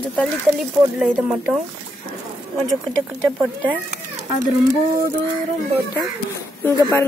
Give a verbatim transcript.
இது தள்ளி தள்ளி போடல, இது மட்டும் கொஞ்சம் கிட்ட கிட்ட போட்டேன். அது ரொம்ப தூரம் போட்டேன். இங்கே பாருங்க.